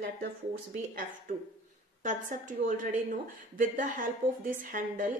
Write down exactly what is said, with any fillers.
let the force be F two. Concept you already know. With the help of this handle,